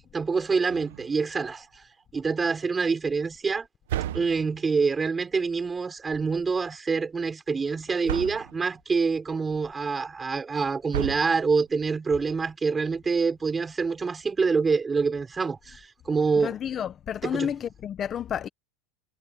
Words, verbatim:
tampoco soy la mente, y exhalas. Y trata de hacer una diferencia en que realmente vinimos al mundo a hacer una experiencia de vida más que como a, a- a acumular o tener problemas que realmente podrían ser mucho más simples de lo que, de lo que pensamos. Como, Rodrigo, te escucho. perdóname que te interrumpa.